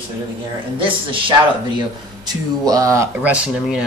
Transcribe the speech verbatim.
Here, and this is a shout out video to uh, Wrestling Arena.